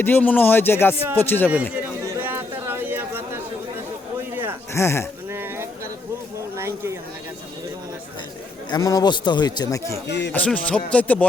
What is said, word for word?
এটিও মনে হয় যে গাছ পচে যাবে না। হ্যাঁ হ্যাঁ এমন অবস্থা হয়েছে নাকি? আসলে সবচাইতে